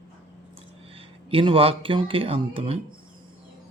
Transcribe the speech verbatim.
इन वाक्यों के अंत में